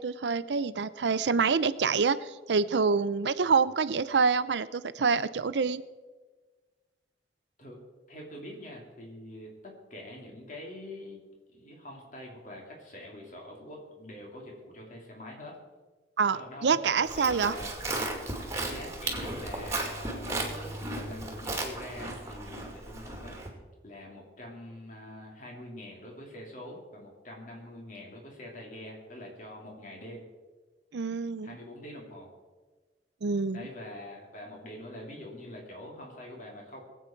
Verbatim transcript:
tôi thuê cái gì ta, thuê xe máy để chạy á, thì thường mấy cái hôm có dễ thuê không hay là tôi phải thuê ở chỗ riêng? Thường, theo tôi biết nha, thì tất cả những cái homestay hoặc là khách sạn resort ở Phú Quốc đều có dịch vụ cho thuê xe máy hết. Ờ, Do giá đó cả sao vậy? giá cả là nếu mình đưa ra thì để tôi nhớ lại, là một trăm hai mươi ngàn đối với xe số và một trăm năm mươi ngàn đối với xe tay ga, đó là cho một ngày đêm, Ừ, hai mươi bốn tiếng đồng hồ. ừ, Đấy, và và một điểm nữa là ví dụ như là chỗ homestay của bà mà không